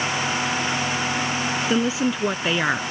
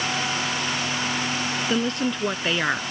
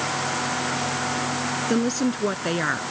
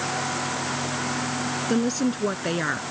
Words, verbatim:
then listen to what they are.